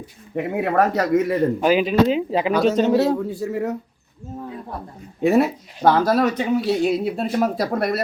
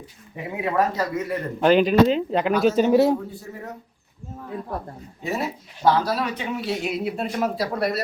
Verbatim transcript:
ఇక మీరు ఇవ్వడానికి వీలు లేదండి. అదేంటండి, ఎక్కడి నుంచి వచ్చారు మీరు? మీరు ఏదైనా రామచంద్ర వచ్చాక మీకు ఏం చెప్తానంటే మాకు చెప్పండి.